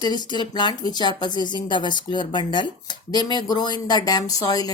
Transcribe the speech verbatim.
terrestrial plant which are possessing the vascular bundle. They may grow in the damp soil